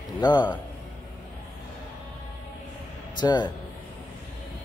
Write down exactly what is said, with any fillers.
nine, ten.